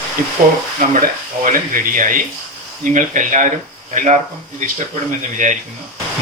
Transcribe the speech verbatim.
ഇപ്പോൾ നമ്മുടെ ഓലൻ റെഡിയായി. നിങ്ങൾക്കെല്ലാവരും എല്ലാവർക്കും ഇത് ഇഷ്ടപ്പെടുമെന്ന് വിചാരിക്കുന്നു.